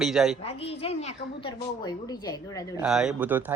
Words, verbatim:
પકડી જાય, ભાગી જાય ને કબૂતર બહુ હોય ઉડી જાય દોડા દોડી. હા એ બધું થાય.